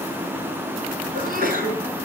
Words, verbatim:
(no speech)